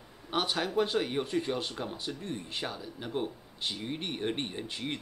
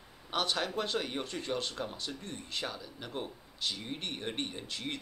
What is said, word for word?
然后财源关税以后，最主要是干嘛？是律以下人能够己于利而利人，己于